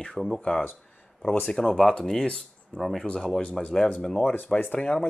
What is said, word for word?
Foi o meu caso. Para você que é novato nisso, normalmente usa relógios mais leves, menores, vai estranhar, mas